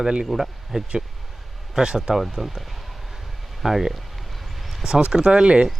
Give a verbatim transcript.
ಅದರಲ್ಲಿ ಕೂಡ ಹೆಚ್ಚು ಪ್ರಶಸ್ತವಾದ್ದು ಅಂತ. ಹಾಗೆ ಸಂಸ್ಕೃತದಲ್ಲಿ